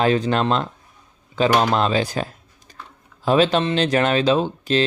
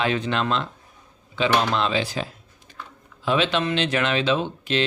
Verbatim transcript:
આ યોજનામાં કરવામાં આવે છે। હવે તમને જણાવી દઉં કે